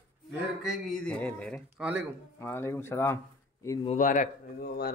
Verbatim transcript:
ले रखे ईद वालेकुम वालेकुम सलाम ईद मुबारक।